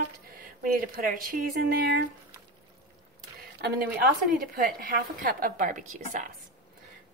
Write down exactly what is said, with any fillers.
We need to put our cheese in there. Um, and then we also need to put half a cup of barbecue sauce.